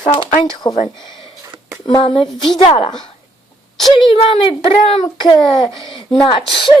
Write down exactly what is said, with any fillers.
V Eindhoven. Mamy Vidala. Czyli mamy bramkę na trzy